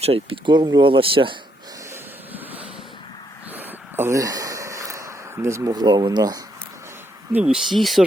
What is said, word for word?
ще й підкормлювалася, але не змогла вона не в усі сорти